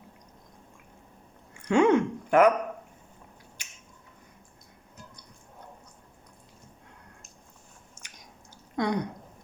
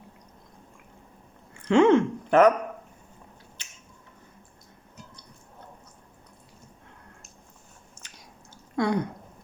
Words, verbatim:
Hmm, sarap. Hmm.